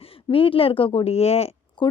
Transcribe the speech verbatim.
வீட்டில் இருக்கக்கூடிய